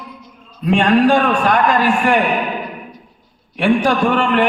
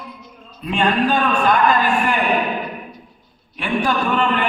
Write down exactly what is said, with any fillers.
మీ అందరూ సహకరిస్తే ఎంత దూరం లేదు.